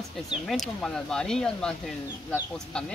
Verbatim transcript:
especialmente como a las varillas, más el, la, los